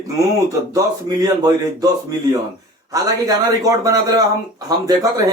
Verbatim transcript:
तो दस मिलियन भाई रही दस मिलियन। हालांकि गाना रिकॉर्ड बना दे हम हम देखते रहे।